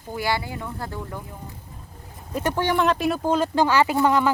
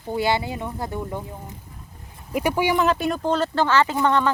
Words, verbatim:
po yan, ayun oh, sa dulo. Ito po yung mga pinupulot ng ating mga